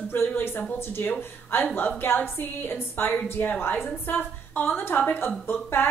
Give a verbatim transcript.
really, really simple to do. I love Galaxy inspired D I Ys and stuff. On the topic of book bags,